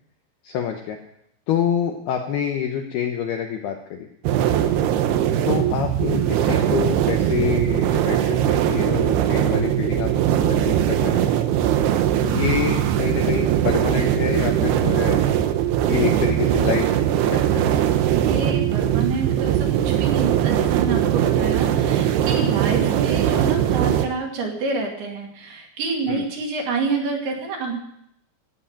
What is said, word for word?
समझ गया। तो आपने ये जो चेंज वगैरह की बात करी, तो आप इसी को कैसे महसूस करती हैं, जो चेंज वाली फीलिंग आप महसूस करते हैं? ये कहीं न कहीं परमानेंट है या फिर ये एक तरीके से लाइफ ये परमानेंट तो ऐसा कुछ भी नहीं होता, जैसा मैंने आपको बताया कि लाइफ में जो ना उतार चढ़ाव चलते रहते हैं, कि नई हुँ, चीजें आई हैं, अगर कहते हैं ना